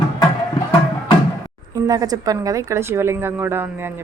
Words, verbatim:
ఇందాక చెప్పాను కదా ఇక్కడ శివలింగం కూడా ఉంది అని చెప్పి.